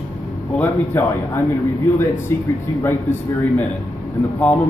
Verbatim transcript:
Well, let me tell you, I'm going to reveal that secret to you right this very minute. In the palm of